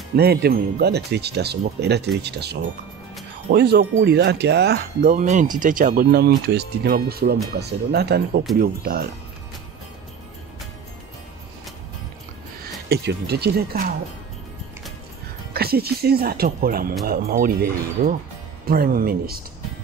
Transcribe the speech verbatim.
naye ate mu Uganda teri kitasoboka era teri kitasoboka. Oyinza okuwulira nti ah gavumenti tekyagolinamu interest ne bagusula mu kasero n'atandika okulya obutaala. Ekyo tekirekawo. Kati ekisinza ate okukola mu mawulire leero Prime Minister